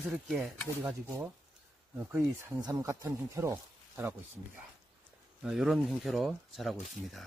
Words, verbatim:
스럽게 내려가지고 거의 산삼 같은 형태로 자라고 있습니다. 이런 형태로 자라고 있습니다.